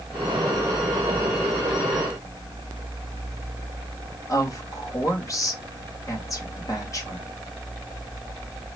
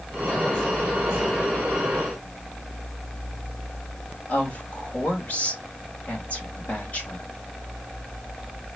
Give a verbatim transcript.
Of course, answered the bachelor.